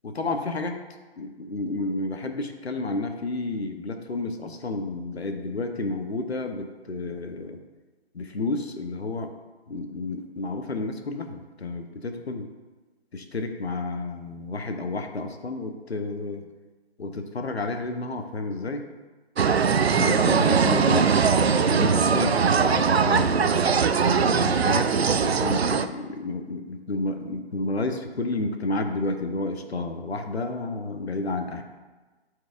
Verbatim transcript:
وطبعًا في حاجات م م ما باحبش أتكلم عنها في platforms أصلًا بقت دلوقتي موجودة بت بفلوس، اللي هو م م معروفة للناس كلّها، أنت بتدخل تشترك مع واحد أو واحدة أصلًا وت وتتفرّج عليها ليل نهار، فاهم إزاي؟ normalize في كل المجتمعات دلوقتي، اللي هو قشطة واحدة بعيدة عن أهلي.